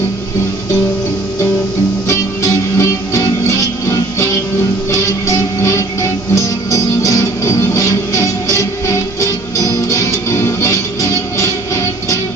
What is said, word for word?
(no speech)